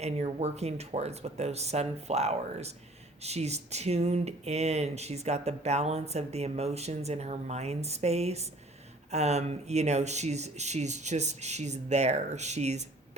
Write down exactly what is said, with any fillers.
and you're working towards with those sunflowers. She's tuned in. She's got the balance of the emotions in her mind space. Um, you know, she's she's just she's there. She's